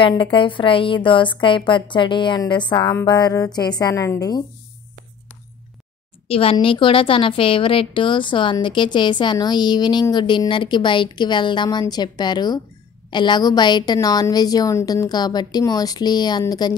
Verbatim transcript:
బెండకాయ ఫ్రై, దోసకాయ పచ్చడి అండ్ సాంబారు చేశానండి. ఇవన్నీ కూడా తన ఫేవరెట్, సో అందుకే చేశాను. ఈవినింగ్ డిన్నర్కి బయటికి వెళ్దామని చెప్పారు. ఎలాగో బయట నాన్ వెజ్ ఉంటుంది కాబట్టి మోస్ట్లీ అందుకని